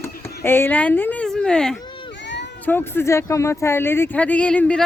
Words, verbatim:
Eğlendiniz mi? Çok sıcak ama terledik. Hadi gelin biraz.